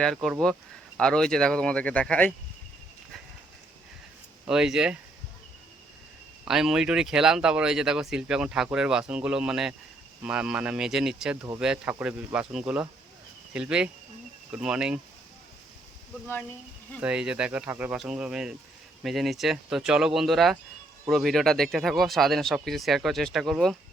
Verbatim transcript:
Share করব। আর ওই যে দেখো তোমাদেরকে দেখাই, ওই যে আমি মুড়ি টুড়ি খেলাম, তারপর ওই যে দেখো শিল্পী এখন ঠাকুরের বাসনগুলো মানে মানে মেজে নিচ্ছে, ধোবে ঠাকুরের বাসনগুলো। শিল্পী গুড মর্নিং। Good morning. তো এই যে দেখো ঠাকুরের বাসনগুলো মেজে নিচ্ছে। তো চলো বন্ধুরা পুরো ভিডিওটা দেখতে থাকো, সারাদিনে সব কিছু শেয়ার করার চেষ্টা করব।